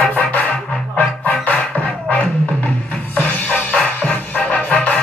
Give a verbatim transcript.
(no speech)